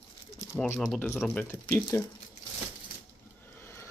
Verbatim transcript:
Можна буде зробити піти.